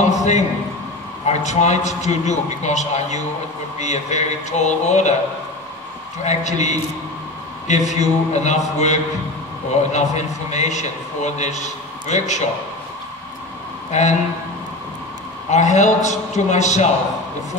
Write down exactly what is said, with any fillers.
One thing I tried to do, because I knew it would be a very tall order, to actually give you enough work or enough information for this workshop. And I held to myself the